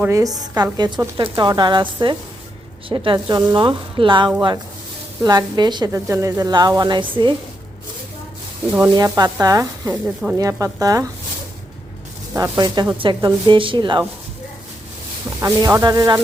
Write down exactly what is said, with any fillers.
মরিচ কালকে ছোট্ট একটা অর্ডার আছে, সেটার জন্য লাউ আর লাগবে, সেটার জন্য এই যে লাউ আনাইছি। ধনিয়া পাতা, এই যে ধনিয়া পাতা, তারপর এটা হচ্ছে একদম দেশি লাউ। আমি অর্ডারে রান্না